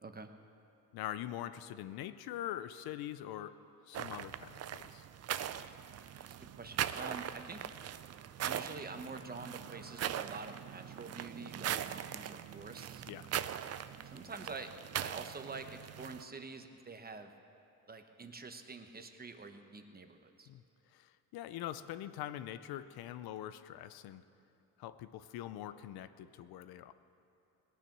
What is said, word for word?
Okay. Now, are you more interested in nature or cities or some other kind of place? Good question. Um, I think usually I'm more drawn to places with a lot of natural beauty, like forests. Yeah. Sometimes I also like exploring cities if they have like interesting history or unique neighborhoods. Yeah, you know, spending time in nature can lower stress and help people feel more connected to where they are.